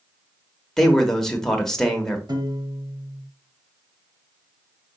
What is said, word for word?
They were those who thought of staying there.